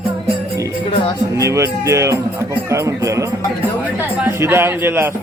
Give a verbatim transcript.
इकडं नैवेद्य आपण काय म्हणतो याला शिदा आणलेला असतो.